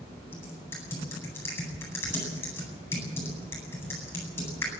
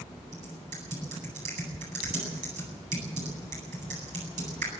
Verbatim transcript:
(no speech)